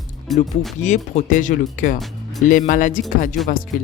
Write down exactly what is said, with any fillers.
Le pourbier protège le cœur. Les maladies cardiovasculaires